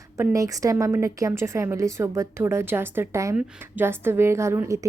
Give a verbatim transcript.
पण next time आम्ही नक्की आमच्या फॅमिलीसोबत थोडं जास्त टाईम जास्त वेळ घालून इथे